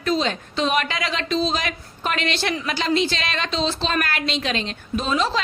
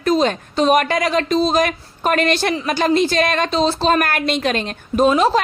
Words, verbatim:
to है तो water अगर टू अगर कोऑर्डिनेशन मतलब नीचे रहेगा तो उसको हम ऐड नहीं करेंगे, दोनों को